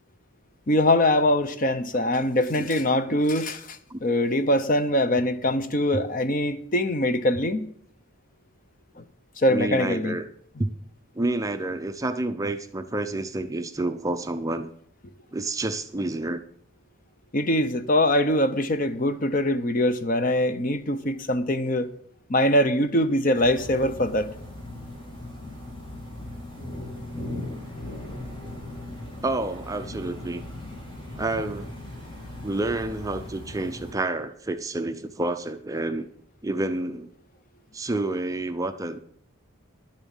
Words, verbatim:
We all have our strengths. I'm definitely not too uh, deep person when it comes to anything medically. Sorry, Me mechanically. neither. Me neither. If something breaks, my first instinct is to call someone. It's just easier. It is, though I do appreciate a good tutorial videos when I need to fix something uh, minor. YouTube is a lifesaver for that. Oh, absolutely. I've learned how to change a tire, fix a leaky faucet, and even sew a button.